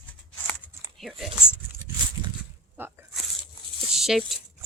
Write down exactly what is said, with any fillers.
Here it is. Look, it's shaped